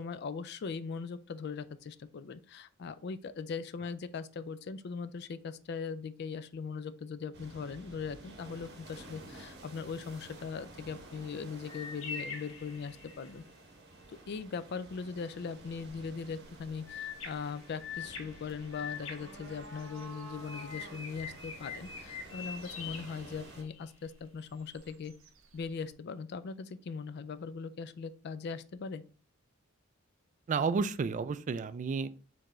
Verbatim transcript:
সময় অবশ্যই মনোযোগটা ধরে রাখার চেষ্টা করবেন। আ ওই কা যে সময়ে যে কাজটা করছেন শুধুমাত্র সেই কাজটার দিকেই আসলে মনোযোগটা যদি আপনি ধরেন, ধরে রাখেন তাহলেও কিন্তু আসলে আপনার ওই সমস্যাটা থেকে আপনি নিজেকে বেরিয়ে বের করে নিয়ে আসতে পারবেন। তো এই ব্যাপারগুলো যদি আসলে আপনি ধীরে, ধীরে একটুখানি আ প্র্যাকটিস শুরু করেন বা দেখা যাচ্ছে যে আপনার দৈনন্দিন জীবনে যদি আসলে নিয়ে আসতে পারেন, তাহলে আমার কাছে মনে হয় যে আপনি আস্তে, আস্তে আপনার সমস্যা থেকে বেরিয়ে আসতে পারবেন। তো আপনার কাছে কি মনে হয় ব্যাপারগুলো কি আসলে কাজে আসতে পারে? না অবশ্যই, অবশ্যই। আমি